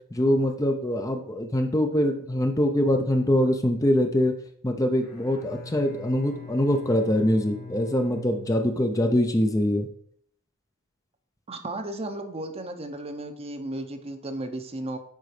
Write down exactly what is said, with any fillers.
जो मतलब आप घंटों पे घंटों के बाद घंटों अगर सुनते रहते, मतलब एक बहुत अच्छा एक अनुभूत अनुभव कराता है म्यूजिक, ऐसा मतलब जादू का जादुई चीज है ये। हाँ, जैसे हम लोग बोलते हैं ना जनरल वे में कि म्यूजिक इज द मेडिसिन